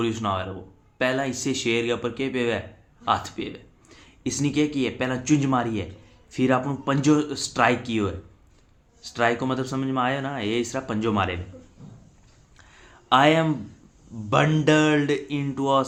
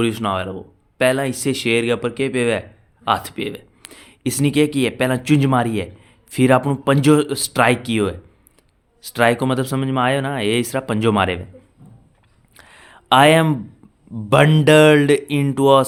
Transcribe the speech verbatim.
सुना रहा पहला इससे शेर के ऊपर क्या पेवे हथ पेवे इसने क्या किया पहला चुंझ मारी है फिर आपको पंजो स्ट्राइक कियो है स्ट्राइक को मतलब समझ में आयो ना ये इस तरह पंजो मारे हुए I am bundled into a